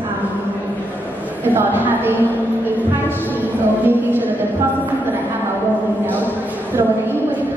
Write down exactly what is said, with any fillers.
about having a price sheet or making sure that the processes that I have are well laid out. So when anybody